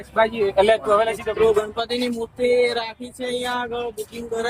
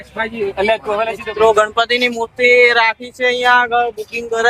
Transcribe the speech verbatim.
એટલે ગણપતિની મૂર્તિ રાખી છે અહીંયા આગળ બુકિંગ કરે